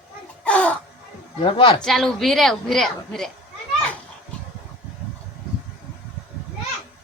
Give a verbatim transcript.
એકવાર ચાલ ઊભી રે ઊભી રે ઊભી રે